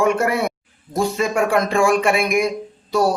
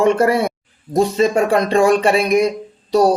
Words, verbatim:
control करें, गुस्से पर कंट्रोल करेंगे तो